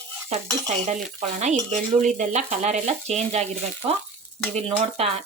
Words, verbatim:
ತೆಗ್ದು ಸೈಡಲ್ಲಿ ಇಟ್ಕೊಳ್ಳೋಣ. ಈ ಬೆಳ್ಳುಳ್ಳಿದೆಲ್ಲ ಕಲರ್ ಎಲ್ಲ ಚೇಂಜ್ ಆಗಿರಬೇಕು. ನೀವಿಲ್ಲಿ ನೋಡ್ತಾ